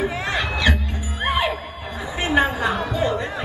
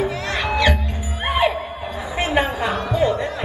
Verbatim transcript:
ที่นางขาวโพด